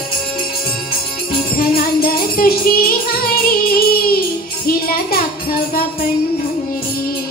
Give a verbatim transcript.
इथं तुशी हरी हिला दाखवा पंढरी.